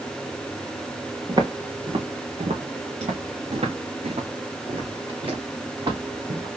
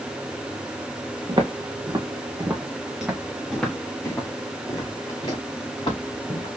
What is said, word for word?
(no speech)